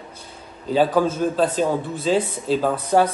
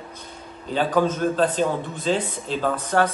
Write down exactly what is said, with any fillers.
Et là, comme je veux passer en douze S, et ben ça,